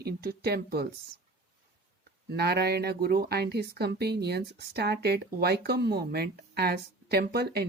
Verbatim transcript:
into temples. Narayana Guru and his companions started Vaikam movement as temple